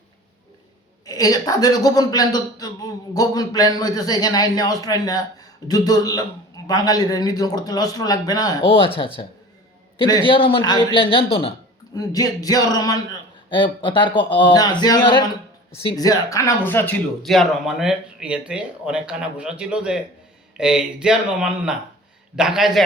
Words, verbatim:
এই তাদের গোপন প্ল্যান তো গোপন প্ল্যান হইতেছে এখানে আইন না অস্ত্র আইন না যুদ্ধ বাঙালিরা নিধন করতে অস্ত্র লাগবে না। ও আচ্ছা আচ্ছা, কিন্তু জিয়াউর রহমান এই প্ল্যান জানতো না। জিয়াউর রহমান তার কানা ঘোষা ছিল, জিয়াউর রহমানের ইয়েতে অনেক কানা ঘোষা ছিল যে এই জিয়াউর রহমান না ঢাকায়